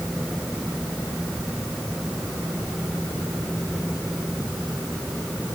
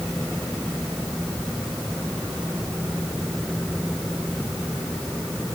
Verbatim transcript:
(no speech)